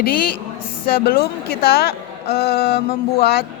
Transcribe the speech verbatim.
Jadi sebelum kita uh, membuat